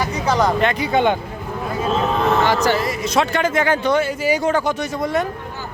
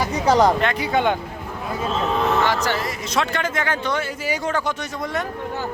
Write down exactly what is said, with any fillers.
একই কালার একই কালার আচ্ছা শর্টকাটে দেখান তো এই যে এই গরুটা কত হয়েছে বললেন